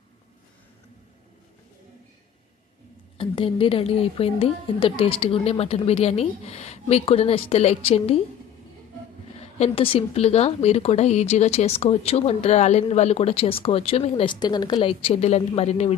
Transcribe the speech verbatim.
అంతే అండి, రెడీ అయిపోయింది. ఎంతో టేస్టీగా ఉండే మటన్ బిర్యానీ. మీకు కూడా నచ్చితే లైక్ చేయండి. ఎంతో సింపుల్గా మీరు కూడా ఈజీగా చేసుకోవచ్చు. వంట రాలేని వాళ్ళు కూడా చేసుకోవచ్చు. మీకు నచ్చితే కనుక లైక్ చేయండి. ఇలాంటి మరిన్ని